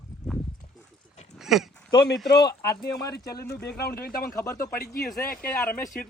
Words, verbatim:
તો મિત્રો આજની અમારી ચેલેન્જનું બેકગ્રાઉન્ડ જોઈને તમને ખબર તો પડી ગઈ હશે કે આ રમેશ શેઠ